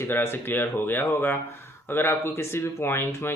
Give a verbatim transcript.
इसी तरह से क्लियर हो गया होगा। अगर आपको किसी भी पॉइंट में